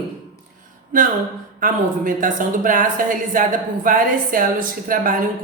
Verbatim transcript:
Não, a movimentação do braço é realizada por várias células que trabalham